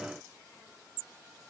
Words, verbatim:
(no speech)